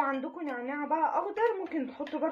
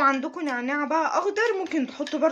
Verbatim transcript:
عندكم نعناع بقى اخضر ممكن تحطوا برضه